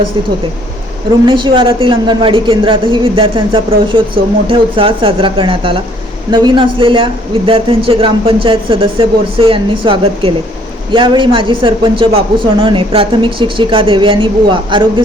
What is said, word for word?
उपस्थित होते। रुमणे शिवारातील अंगणवाडी केंद्रातही विद्यार्थ्यांचा प्रवेशोत्सव मोठ्या उत्साहात साजरा करण्यात आला। नवीन असलेल्या विद्यार्थ्यांचे ग्रामपंचायत सदस्य बोरसे यांनी स्वागत केले। यावेळी माजी सरपंच बापू सोनवणे, प्राथमिक शिक्षिका देवयानी बुवा, आरोग्य